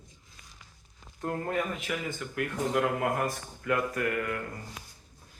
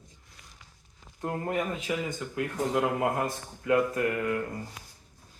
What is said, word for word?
То моя начальниця поїхала зараз в магаз купляти